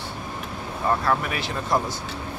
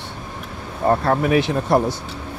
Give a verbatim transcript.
Our combination of colors.